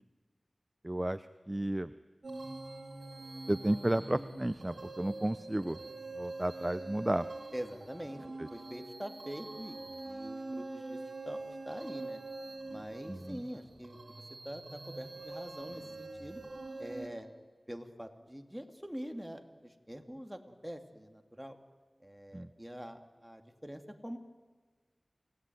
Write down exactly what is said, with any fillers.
Eu acho que eu tenho que olhar para frente, né, porque eu não consigo voltar atrás e mudar. Exatamente, o que foi feito está feito e, e os frutos disso estão, está aí, né? Mas Uhum. sim, acho que, que você está tá tá coberto de razão nesse sentido, é, pelo fato de, de assumir, né? Os erros acontecem, é natural, é, Hum. e a, a diferença é como